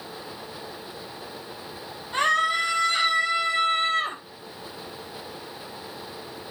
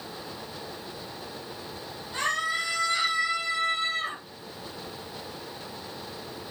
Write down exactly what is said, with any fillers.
(no speech)